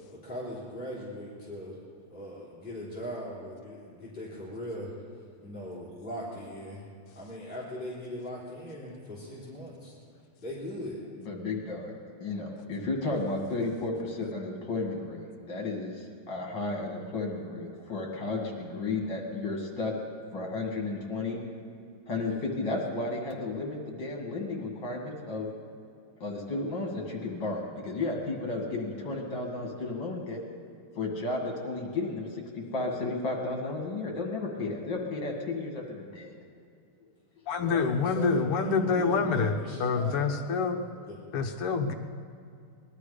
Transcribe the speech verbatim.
a college graduate to uh, get a job or get their career, you know, locked in. I mean, after they get it locked in for six months, they good. But big dog, you know, if you're talking about thirty-four percent unemployment rate, that is a high unemployment rate for a college degree that you're stuck for one hundred twenty, one hundred fifty. That's why they had to limit the damn lending requirements of Uh, the student loans that you can borrow, because you had people that was getting two hundred thousand dollars student loan debt for a job that's only getting them sixty-five, seventy-five thousand dollars a year. They'll never pay that. They'll pay that ten years after they're dead. When did when did when did they limit it? So that's still it's still